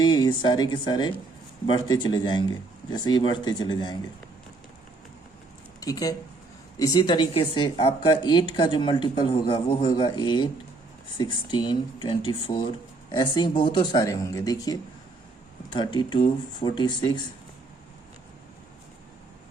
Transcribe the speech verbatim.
ये सारे के सारे बढ़ते चले जाएंगे, जैसे ये बढ़ते चले जाएंगे। ठीक है, इसी तरीके से आपका एट का जो मल्टीपल होगा वो होगा एट, सिक्सटीन, ट्वेंटी फोर, ऐसे ही बहुतों सारे होंगे। देखिए थर्टी टू, फोर्टी सिक्स,